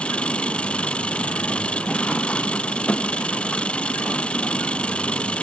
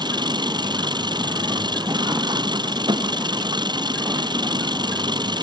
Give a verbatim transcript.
(no speech)